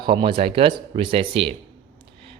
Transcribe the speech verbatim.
homozygous recessive